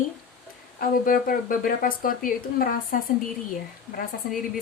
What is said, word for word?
Beberapa, beberapa Scorpio itu merasa sendiri ya, merasa sendiri